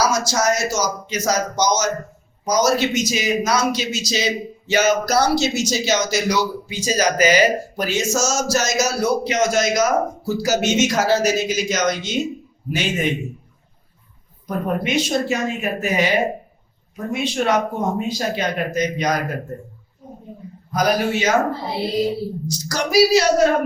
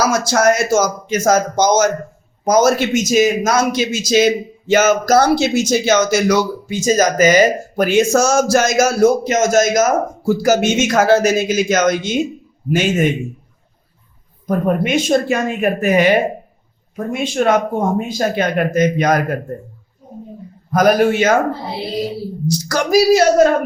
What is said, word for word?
नाम अच्छा है तो आपके साथ पावर पावर के पीछे, नाम के पीछे या काम के पीछे क्या होते हैं, लोग पीछे जाते हैं, पर ये सब जाएगा, लोग क्या हो जाएगा, खुद का बीवी खाना देने के लिए क्या होगी, नहीं देगी। पर परमेश्वर क्या नहीं करते हैं, परमेश्वर आपको हमेशा क्या करते हैं, प्यार करते हैं। हालेलुया। कभी भी अगर हम